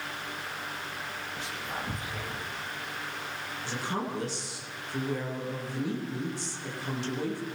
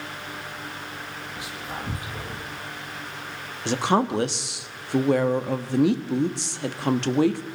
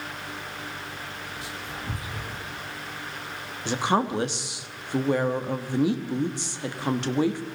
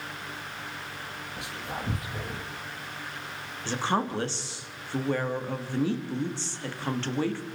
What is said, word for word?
His accomplice, the wearer of the neat boots, had come to wait